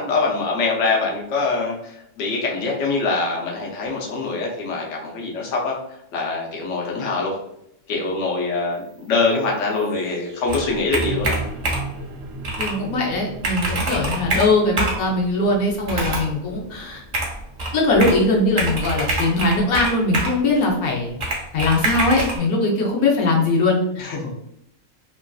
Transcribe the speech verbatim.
đó bạn mở mail ra bạn có bị cái cảm giác giống như là mình hay thấy một số người á, khi mà gặp một cái gì đó sốc á, là, kiểu, ngồi thẫn thờ luôn, kiểu, ngồi, ờ, đơ cái mặt ra luôn thì không có suy nghĩ được gì luôn. Mình cũng vậy đấy, mình cũng, kiểu như là, đơ cái mặt ra mình luôn ấy, xong rồi là mình cũng tức là lúc ấy gần như là mình, gọi là, tiến thoái lưỡng lan luôn, mình không biết là phải phải làm sao ấy, mình lúc ấy, kiểu, không biết phải làm gì luôn.